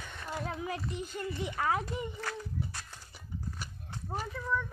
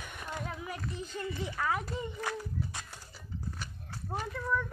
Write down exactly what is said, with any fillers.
और अब मैं ट्यूशन भी आ गई हूँ। बोलते बोलते